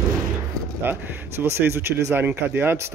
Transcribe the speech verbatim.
tá? Se vocês utilizarem cadeados,